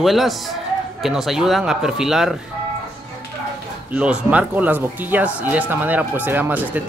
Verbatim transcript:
Muelas que nos ayudan a perfilar los marcos, las boquillas, y de esta manera pues se vea más estético.